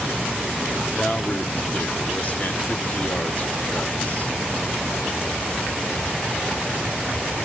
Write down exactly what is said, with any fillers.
Now we're looking at sixty yards.